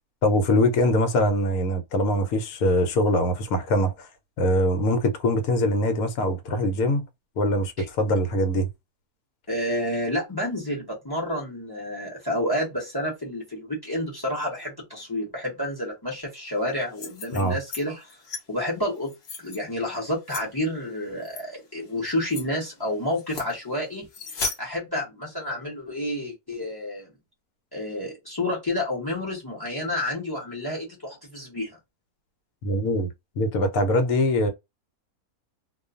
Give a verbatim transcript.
طب وفي الويك اند مثلا، يعني طالما مفيش آه، شغل او مفيش محكمة، آه، ممكن تكون بتنزل النادي مثلا او بتروح الجيم، ولا مش بتفضل الحاجات دي؟ آه لا، بنزل بتمرن آه في اوقات، بس انا في ال... في الويك اند بصراحه بحب التصوير، بحب انزل اتمشى في الشوارع وقدام اه. الناس كده، وبحب القط يعني لحظات تعبير آه، وشوش الناس او موقف عشوائي، احب مثلا اعمل له ايه آه، آه، صوره كده او ميموريز معينه عندي واعمل لها ايديت واحتفظ بيها. جميل. دي بتبقى التعبيرات دي